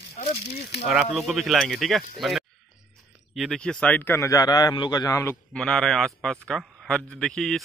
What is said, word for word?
और आप लोग को भी खिलाएंगे, ठीक है। ये देखिए साइड का नज़ारा है हम लोग का, जहाँ हम लोग मना रहे हैं आसपास का। हर देखिए ये